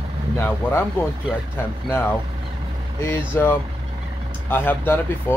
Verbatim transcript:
Now what I'm going to attempt now is, um, I have done it before.